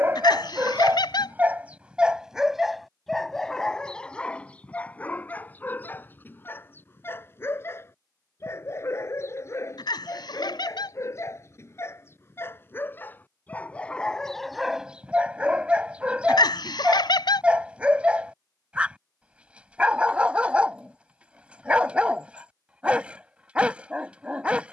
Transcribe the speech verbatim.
No.